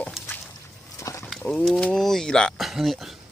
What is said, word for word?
อุ้ยละนี่